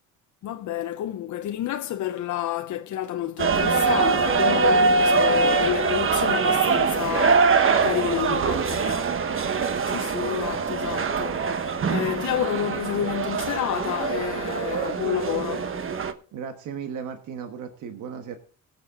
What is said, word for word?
Va bene, comunque ti ringrazio per la chiacchierata molto interessante, delle predizioni abbastanza carine. Esatto, esatto. Eh, ti auguro un proseguimento di serata e buon lavoro. Grazie mille Martina, pure a te, buonasera.